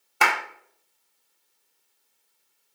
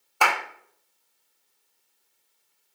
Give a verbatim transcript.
(no speech)